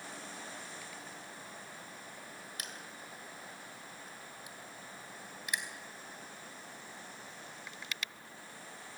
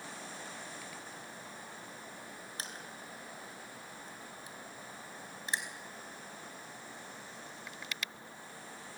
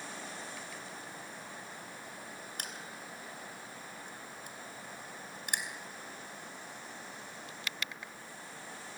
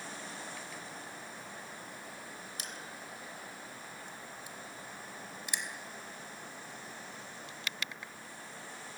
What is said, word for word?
(no speech)